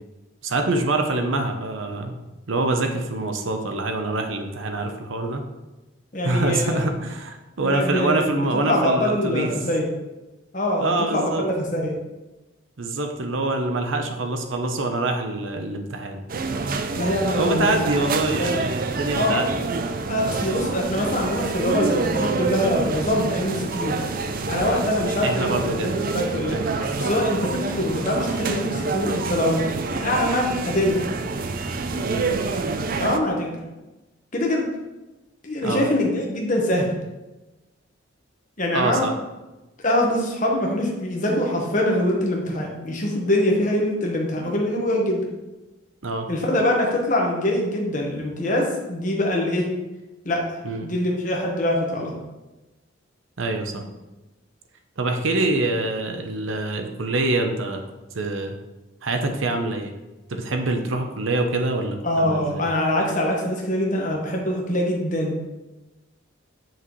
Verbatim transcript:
ساعات مش بعرف ألمها، آه، اللي هو بذاكر في المواصلات ولا حاجة وأنا رايح الامتحان، عارف الحوار ده؟ يعني وأنا في وأنا في يعني الم... وأنا بتطلع في بأقل الأتوبيس. خسائر. اه اه بتطلع بأقل بالظبط. خسائر. بالظبط، اللي هو اللي ملحقش أخلص خلصه وأنا رايح ال... الامتحان. هو بتعدي والله، يعني الدنيا بتعدي. اصل بص احنا مثلا عندنا في الجواز الامتحانات كلها نظام ام سي كيو. على وقت انا مش عارف احنا برضه كده. الزياره انت بتاخد ما بتعرفش تكتب نفس تعمل السلام اعمى هتكتب. اعمى هتكتب كده كده. انا شايف ان اه الجهاز جدا سهل. يعني انا اه اعرف صح. اعرف ناس اصحابي ما كانوش بيذاكروا حرفيا غير ليله الامتحان، بيشوفوا الدنيا فيها ايه ليله الامتحان وكانوا بيجيبوا جيد جدا. اه. الفرق بقى انك تطلع من جيد جدا لامتياز، دي بقى الايه، لا دي مم. اللي مش اي حد بيعرف يطلع لها. ايوه صح. طب احكي لي، آه، ال- الكلية انت كنت، آه، حياتك فيها عاملة ايه؟ انت بتحب تروح الكلية وكده ولا كنت عاملة اه انا ازاي؟ على عكس على عكس ناس كتير جدا، انا بحب الكليه جدا.